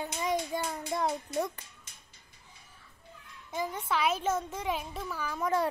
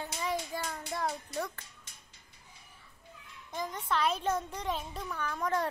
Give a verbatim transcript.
இதுதான் வந்து அவுட்லுக். இது வந்து சைடில் வந்து ரெண்டு மாமரம்